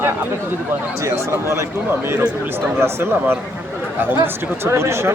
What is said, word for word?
জি আসসালামু আলাইকুম, আমি রফিকুল ইসলাম রাসেল। আমার হোম ডিস্ট্রিক্ট হচ্ছে বরিশাল।